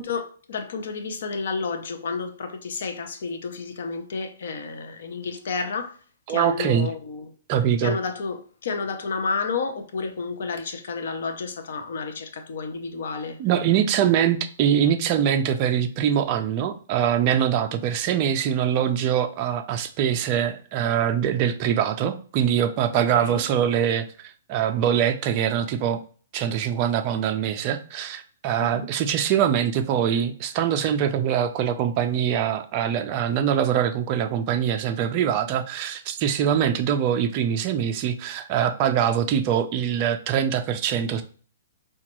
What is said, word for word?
dal punto di vista dell'alloggio, quando proprio ti sei trasferito fisicamente eh, in Inghilterra, ti Ah, ok, hanno, ti hanno capito. dato, ti hanno dato una mano oppure comunque la ricerca dell'alloggio è stata una ricerca tua individuale? No, inizialmente, inizialmente per il primo anno eh, mi hanno dato per sei mesi un alloggio a, a spese eh, de- del privato, quindi io pa- pagavo solo le eh, bollette che erano tipo centocinquanta pound al mese. Eh, successivamente poi, stando sempre per quella, quella compagnia, al- andando a lavorare con quella compagnia sempre privata, successivamente dopo i primi sei mesi eh, pagavo tipo il trenta per cento